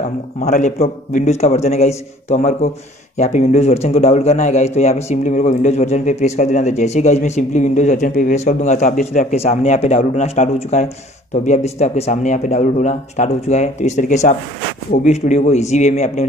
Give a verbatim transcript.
हम हमारा laptop Windows का वर्जन है गाइस, तो हमारे को यहाँ पे विंडोज़ वर्जन को डाउनलोड करना है गाइस। तो यहाँ पे सिंपली मेरे को विंडोज़ वर्जन पे प्रेस कर देना था। जैसे ही गाइस मैं सिंपली विंडोज़ वर्जन पे प्रेस कर दूंगा तो आप देख सकते हैं आपके सामने यहाँ पे डाउनलोड होना स्टार्ट हो चुका है। तो अभी आप देख सकते हैं आपके सामने यहाँ पे डाउनलोड होना स्टार्ट हो चुका है। तो इस तरीके से आप ओबीएस स्टूडियो को ईजी वे में अपने